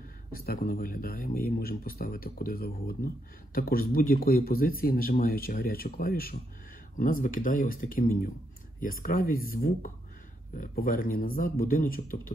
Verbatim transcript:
Ось так воно виглядає. Ми її можемо поставити куди завгодно. Також з будь-якої позиції, нажимаючи гарячу клавішу, у нас викидає ось таке меню. Яскравість, звук, повернення назад, будиночок. Тобто